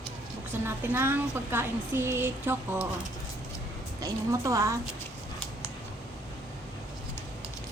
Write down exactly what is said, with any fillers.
Buksan natin ang pagkain si Choco. Kainin mo to ha.